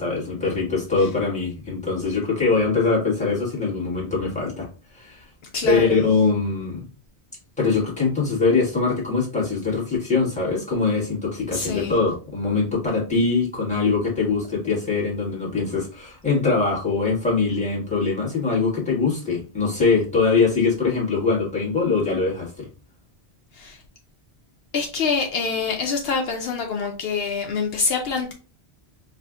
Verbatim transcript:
¿Sabes? Mi perrito es todo para mí. Entonces yo creo que voy a empezar a pensar eso si en algún momento me falta. Claro. Pero, mm, pero yo creo que entonces deberías tomarte como espacios de reflexión, ¿sabes? Como de desintoxicación de Sí. todo. Un momento para ti, con algo que te guste a ti hacer, en donde no pienses en trabajo, en familia, en problemas, sino algo que te guste. No sé, ¿todavía sigues, por ejemplo, jugando paintball o ya lo dejaste? Es que eh, eso estaba pensando como que me empecé a plantear